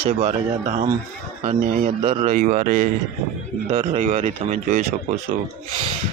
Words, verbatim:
છે બારેજા ધામ અને અહીંયા દર રવિવારે દર રવિવારે તમે જોઈ શકો છો